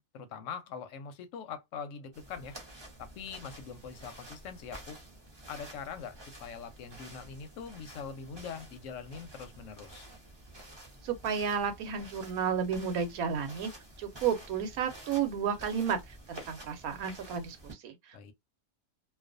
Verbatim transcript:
Terutama kalau emosi tuh atau lagi deg-degan ya, tapi masih belum bisa konsisten sih aku. Ada cara nggak supaya latihan jurnal ini tuh bisa lebih mudah dijalanin terus-menerus? Supaya latihan jurnal lebih mudah dijalani, cukup tulis satu dua kalimat tentang perasaan setelah diskusi. Baik.